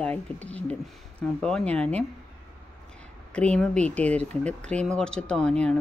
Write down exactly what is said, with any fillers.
ആയി കിട്ടിയിട്ടുണ്ട്. അപ്പോൾ ഞാൻ ക്രീം ബീറ്റ് ചെയ്തെടുക്കുന്നുണ്ട്. ക്രീം കുറച്ച് തോനെയാണ്